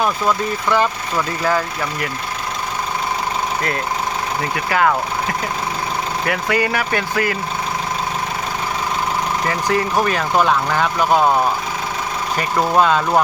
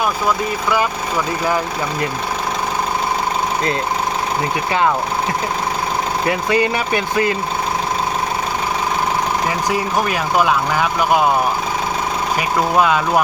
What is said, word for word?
สวัสดีครับสวัสดีแล้วยำเย็นเอ๊ะหนึ่งจุดเก้าเปลี่ยนซีนนะเปลี่ยนซีนเปลี่ยนซีนเขาเหวี่ยงตัวหลังนะครับแล้วก็เช็คดูว่ารั่ว